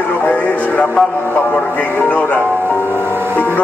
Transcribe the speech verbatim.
Lo que es la pampa porque ignoran.